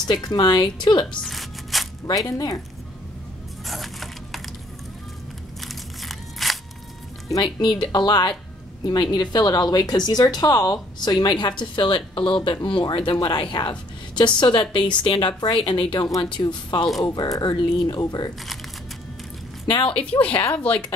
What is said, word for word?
stick my tulips right in there. You might need a lot. You might need to fill it all the way because these are tall, so you might have to fill it a little bit more than what I have, just so that they stand upright and they don't want to fall over or lean over. Now, if you have like